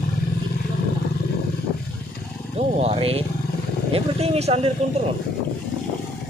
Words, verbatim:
Don't worry, everything is under control.